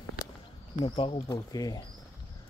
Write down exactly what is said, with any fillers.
No pago porque